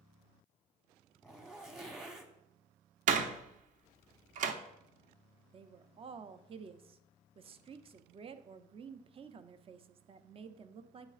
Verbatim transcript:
They were all hideous, with streaks of red or green paint on their faces that made them look like